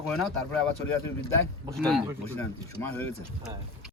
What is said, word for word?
করে নাও, তারপরে আবার চলে যাবে বিদ্যায়। বসে আনছি, সময় হয়ে গেছে।